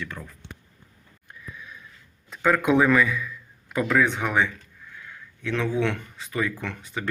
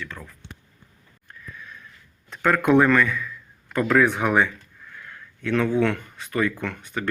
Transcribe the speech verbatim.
зібрав. Тепер, коли ми побризгали і нову стойку стабілізації,